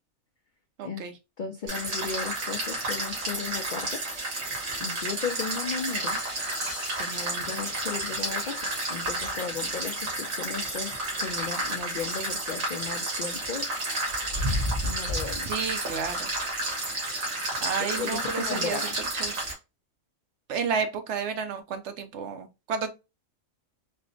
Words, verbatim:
Okey. Entonces, la mayoría de las cosas suelen ser en la tarde. Yo de alguna manera, como vengo mucho de trabajar, entonces para comprar las suscripciones pues termino no yendo porque al final tiempo no lo veo. Sí, claro. Ay, no, ¿Tú pero sería recomendarías? súper chévere. En la época de verano, ¿cuánto tiempo? ¿Cuánto?